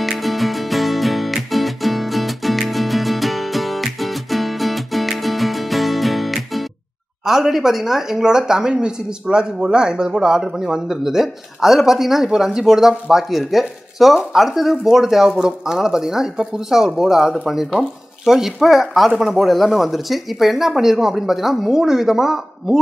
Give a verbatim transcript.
Already பார்த்தீங்கன்னா எங்களோட Tamil music miss Pollachi போர்டில் ஐம்பது போர்டு ஆர்டர் பண்ணி வந்திருந்தது. அதில் பார்த்தீங்கன்னா இப்போ ஒரு அஞ்சு போர்டு தான் பாக்கி இருக்குது. ஸோ அடுத்தது போர்டு தேவைப்படும். அதனால் பார்த்தீங்கன்னா இப்போ புதுசாக ஒரு போர்டு ஆர்டர் பண்ணியிருக்கோம். ஸோ இப்போ ஆர்டர் பண்ண போர்டு எல்லாமே வந்துருச்சு. இப்போ என்ன பண்ணியிருக்கோம் அப்படின்னு பார்த்தீங்கன்னா மூணு விதமாக மூணு